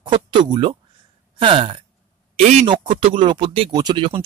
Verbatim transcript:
নক্ষত্রগুলো, হ্যাঁ, এই নক্ষত্রগুলোর ওপর দিয়ে গোচরে যখন